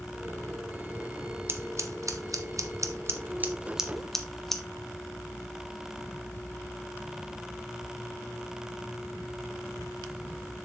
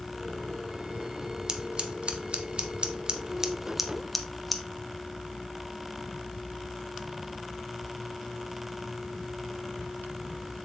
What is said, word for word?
(no speech)